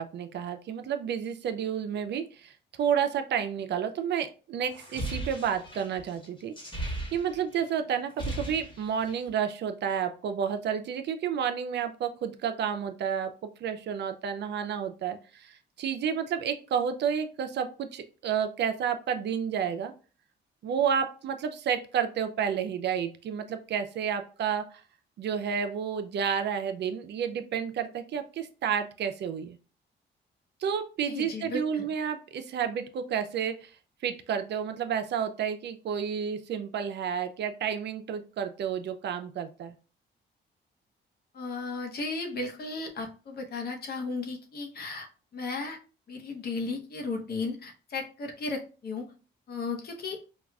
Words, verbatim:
आपने कहा कि मतलब बिजी शेड्यूल में भी थोड़ा-सा टाइम निकालो। तो मैं नेक्स्ट इसी पे बात करना चाहती थी कि मतलब जैसे होता है ना, कभी-कभी मॉर्निंग रश होता है, आपको बहुत सारी चीज़ें, क्योंकि मॉर्निंग में आपका खुद का काम होता है, आपको फ्रेश होना होता है, नहाना होता है। चीज़ें मतलब एक कहो तो एक सब कुछ अ, कैसा आपका दिन जाएगा, वो आप मतलब सेट करते हो पहले ही, राइट? कि मतलब कैसे आपका जो है वो जा रहा है दिन, ये डिपेंड करता है कि आपकी स्टार्ट कैसे हुई है। तो जी, बिजी जी, शेड्यूल बिल्कुल। में आप इस हैबिट को कैसे फिट करते हो? मतलब ऐसा होता है कि कोई सिंपल हैक या टाइमिंग ट्रिक करते हो जो काम करता है? अ, जी, बिल्कुल आपको बताना चाहूँगी कि मैं मेरी डेली की रूटीन सेट करके रखती हूँ, अ, क्योंकि